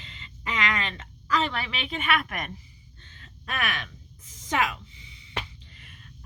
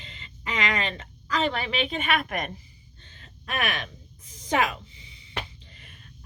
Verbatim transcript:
and I might make it happen. Um, so,